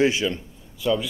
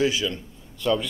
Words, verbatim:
vision. So I'm just